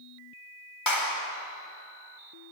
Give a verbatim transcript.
(no speech)